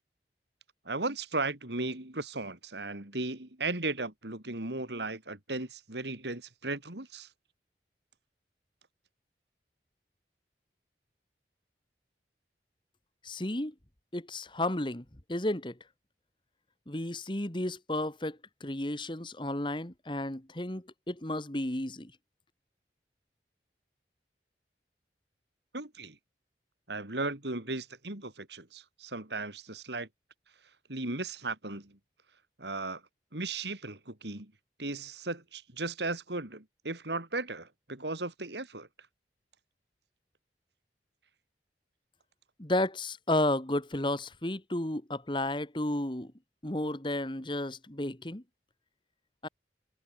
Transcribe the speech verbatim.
I once tried to make croissants and they ended up looking more like a dense, very dense bread rolls. See, it's humbling, isn't it? We see these perfect creations online and think it must be easy. Totally. I've learned to embrace the imperfections. Sometimes the slightly mishappen, uh, misshapen cookie tastes such just as good, if not better, because of the effort. That's a good philosophy to apply to more than just baking.